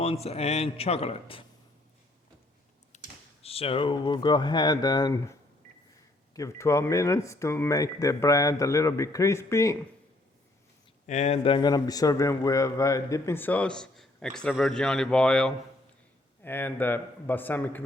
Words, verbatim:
and chocolate. So we'll go ahead and give twelve minutes to make the bread a little bit crispy. And I'm gonna be serving with uh, dipping sauce, extra virgin olive oil, and uh, balsamic